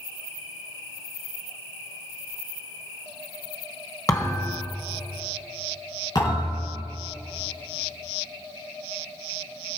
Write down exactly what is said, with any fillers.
(no speech)